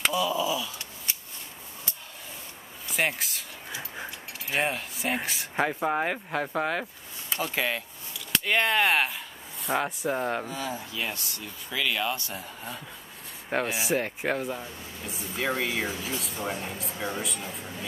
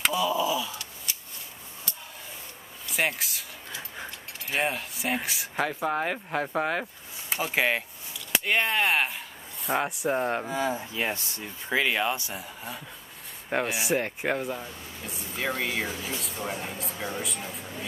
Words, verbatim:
Oh, thanks. Yeah, thanks. High five, high five. Okay. Yeah. Awesome. Uh, yes, it's pretty awesome. Huh? That was yeah. sick. That was awesome. It's very uh, useful and inspirational for me.